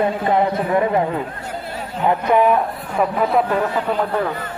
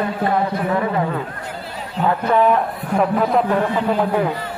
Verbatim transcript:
गरज आहे. आजच्या सध्याच्या परिस्थितीमध्ये